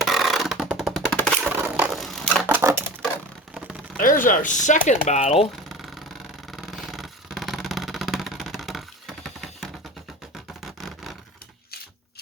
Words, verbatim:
There's our second bottle.